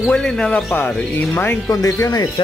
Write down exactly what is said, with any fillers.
huelen a la par y más en condiciones